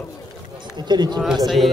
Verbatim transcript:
C'était quelle équipe déjà?